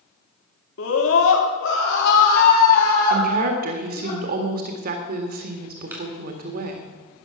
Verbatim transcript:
In character, he seemed almost exactly the same as before he went away.